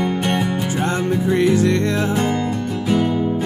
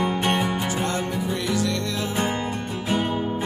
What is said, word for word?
drive me crazy.